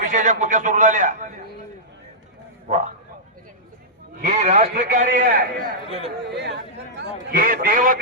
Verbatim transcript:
विषयाच्या कुठल्या सुरू झाल्या वा हे राष्ट्रकार्य आहे हे देव